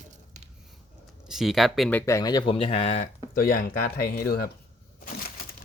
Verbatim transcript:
สีการ์ดเป็นแปลกๆนะจะผมจะหาตัวอย่างการ์ดไทยให้ดูครับ